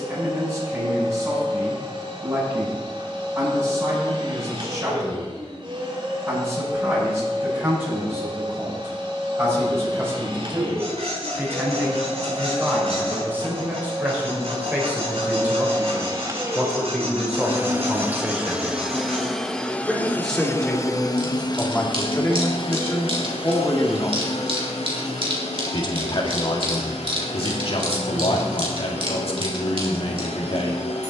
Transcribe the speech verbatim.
Eminence came in softly, lightly, and as silently as a shadow, and surprised the countenance of the comte, as he was accustomed to do, pretending to define by the simple expression of the face of his interlocutor what would be the result of the conversation. Will you facilitate me of my fulfilling my commission, or will you not? Speaking patronizing, is it just polite like that God's being rude and made every day?